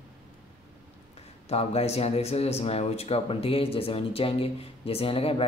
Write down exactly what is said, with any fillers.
तो आप गाइस यहाँ देख सकते हो जैसे मैं हो चुका ओपन, ठीक है। जैसे मैं नीचे आएंगे, जैसे यहाँ लगा